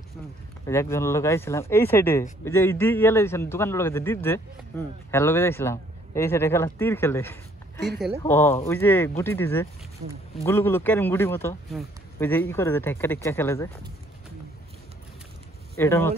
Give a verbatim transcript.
একজন লোক আইছিলাম এই সাইডে ওই যে ইয়ে লাগছেন দোকানের লোক ডিপ যে হ্যাঁ লোকে যাইছিলাম এই সাইডে খেলা তীর খেলে তীর খেলে ও ওই যে গুটি দিছে গুলু গুলু ক্যারিম গুটি মতো ওই যে ই করে যে ঠেক্কা ঠেক্কা খেলে যে এটার